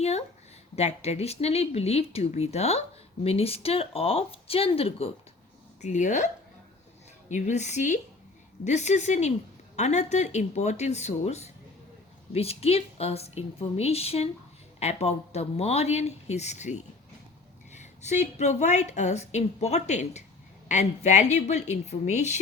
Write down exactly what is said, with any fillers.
that traditionally believed to be the minister of Chandragupta. Clear? You will see this is an imp another important source which gives us information about the Mauryan history. So it provides us important and valuable information